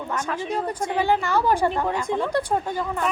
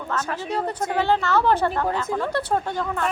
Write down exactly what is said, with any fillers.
আমি যদি ওকে ছোটবেলায় নাও বসাতাম, এখনো তো ছোট, যখন